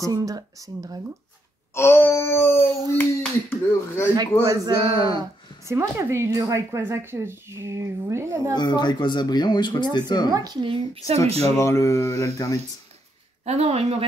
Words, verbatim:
C'est une, dra une dragon. Oh oui, le Rayquaza. C'est moi qui avais eu le Rayquaza que tu voulais la dernière euh, fois. Rayquaza brillant, oui, je crois brillant, que c'était toi. C'est moi qui l'ai eu. C'est toi qui vas avoir l'alternate. Ah non, il me reste.